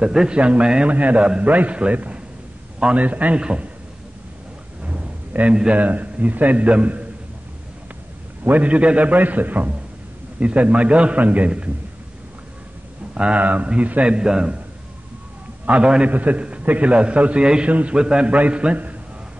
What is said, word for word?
that this young man had a bracelet on his ankle. And uh, he said, um, where did you get that bracelet from? He said, my girlfriend gave it to me. Uh, he said, uh, are there any particular associations with that bracelet?